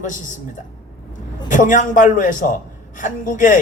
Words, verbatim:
것이 있습니다. 평양발로에서 한국의